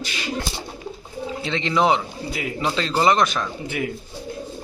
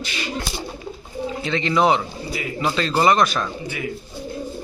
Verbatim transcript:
এটা কি নর? জি। নরটা কি গলা কষা? জি।